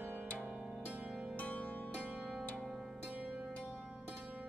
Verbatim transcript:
(no speech)